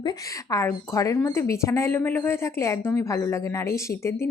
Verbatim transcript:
আর ঘরের মধ্যে বিছানা এলোমেলো হয়ে থাকলে একদমই ভালো লাগে না। আর এই শীতের দিন